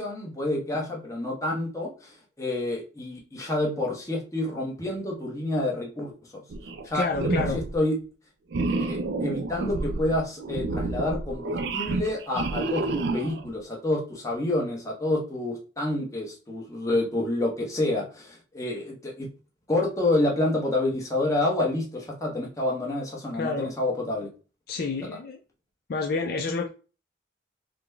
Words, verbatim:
puede que haya, pero no tanto, eh, y, y ya de por sí estoy rompiendo tu línea de recursos. Ya claro, de por claro. sí estoy eh, evitando que puedas eh, trasladar combustible a, a todos tus vehículos, a todos tus aviones, a todos tus tanques, tus, tus lo que sea. Eh, te, corto la planta potabilizadora de agua, listo, ya está, tenés que abandonar esa zona, claro. no tenés agua potable. Sí, más bien, eso es lo